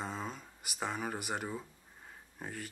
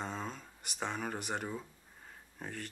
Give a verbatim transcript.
Stáhnu dozadu,